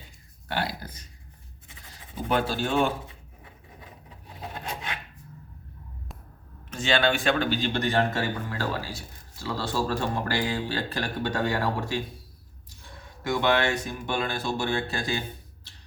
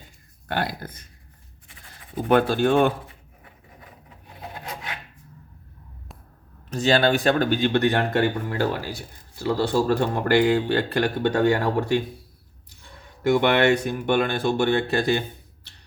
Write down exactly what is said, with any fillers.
કાંઈ નથી. ઊભા તો રહ્યો. હજી આના વિશે આપણે બીજી બધી જાણકારી પણ મેળવવાની છે. ચલો તો સૌપ્રથમ આપણે વ્યાખ્યા લખી બતાવીએ આના ઉપરથી. તો ભાઈ સિમ્પલ અને સોબર વ્યાખ્યા છે.